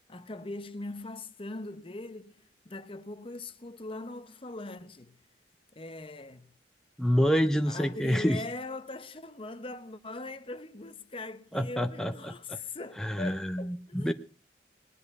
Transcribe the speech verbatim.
acabei acho que me afastando dele. Daqui a pouco eu escuto lá no alto-falante. É, Mãe de não sei quem. Adriel tá chamando a mãe para vir buscar aqui. Eu falei, nossa.